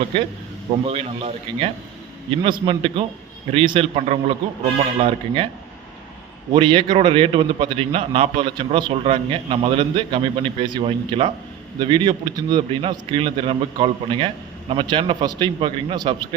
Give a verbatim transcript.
நமக்கு ரொம்பவே நல்லா இருக்குங்க. இன்வெஸ்ட்மெண்ட்டுக்கும் ரீசேல் பண்ணுறவங்களுக்கும் ரொம்ப நல்லா இருக்குங்க. ஒரு ஏக்கரோட ரேட்டு வந்து பார்த்துட்டிங்கன்னா நாற்பது லட்சம் ரூபா சொல்கிறாங்க. நம்ம அதிலேருந்து கம்மி பண்ணி பேசி வாங்கிக்கலாம். இந்த வீடியோ பிடிச்சிருந்தது அப்படின்னா ஸ்க்ரீனில் தெரிய நம்பருக்கு கால் பண்ணுங்கள். நம்ம சேனலை ஃபஸ்ட் டைம் பார்க்குறீங்கன்னா சப்ஸ்கிரைப்